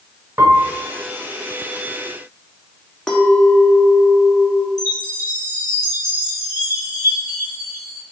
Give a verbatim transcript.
(no speech)